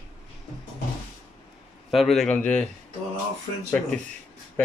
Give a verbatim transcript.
তারপরে দেখলাম যে প্র্যাকটিস